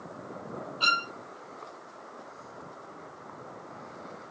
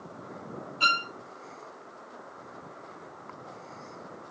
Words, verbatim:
(no speech)